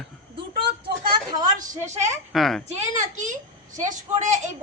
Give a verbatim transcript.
দুটো থোকা খাওয়ার শেষে যে নাকি শেষ করে এই